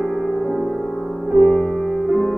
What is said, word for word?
(no speech)